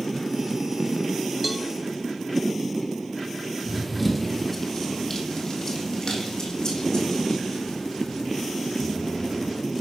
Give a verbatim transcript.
(no speech)